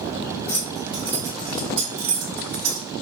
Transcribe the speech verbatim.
(no speech)